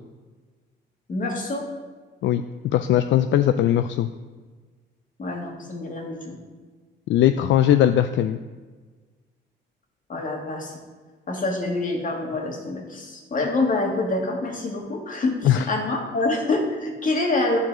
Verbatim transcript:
Meursault? Oui, le personnage principal s'appelle Meursault. Ouais, non, ça me dit rien du tout. L'étranger d'Albert Camus. Voilà, passe. Ah ça, je l'ai lu, il est hyper bon, laisse tomber. Ouais, bon, bah écoute, d'accord, merci beaucoup. À moi. Quelle est la